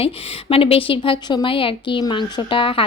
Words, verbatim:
মানে বেশিরভাগ সময় আর কি মাংসটা